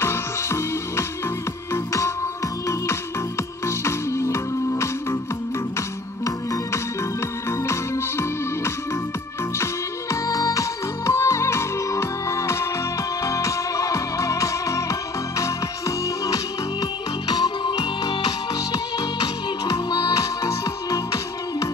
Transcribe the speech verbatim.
(no speech)